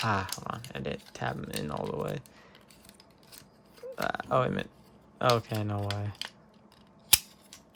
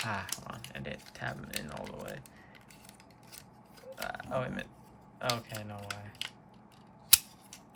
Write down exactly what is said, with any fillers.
Ah, hold on. I didn't tab them in all the way. Uh, oh, wait a minute. Okay, no way.